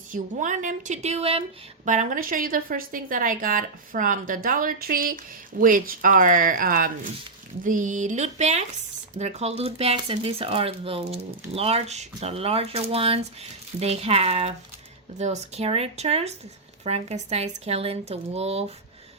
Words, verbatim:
you want them to do them. But I'm going to show you the first things that I got from the Dollar Tree, which are um, the loot bags. They're called loot bags, and these are the large, the larger ones. They have those characters: Frankenstein, Skeleton, the wolf,